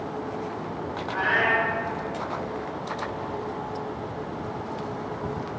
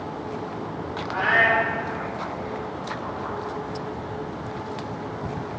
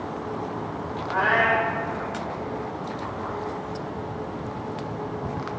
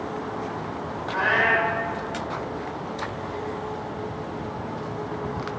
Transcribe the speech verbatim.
(no speech)